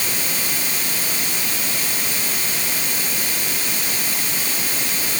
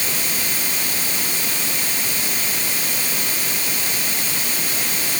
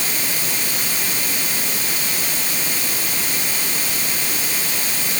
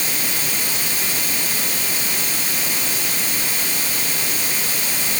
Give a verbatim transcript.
(no speech)